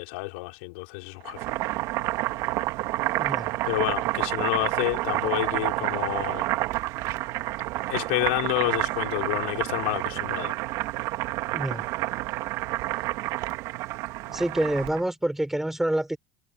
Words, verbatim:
¿sabes? O algo así, entonces es un jefe. Pero bueno, que si no lo hace, tampoco hay que ir como esperando los descuentos, bro, no hay que estar mal acostumbrado. Yeah. Sí, que vamos porque queremos ver la pizza